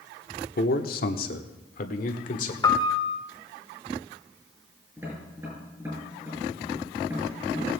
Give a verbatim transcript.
Toward sunset, I began to consider.